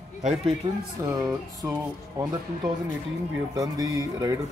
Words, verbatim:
Hi patrons, uh, so on the two thousand eighteen we have done the Rider